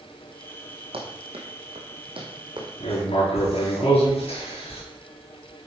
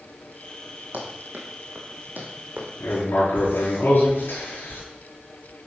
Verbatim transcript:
There's marker opening and closing.